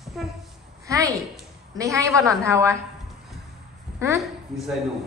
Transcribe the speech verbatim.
Hai, ni haiวันนอนเท่าอ่ะฮะ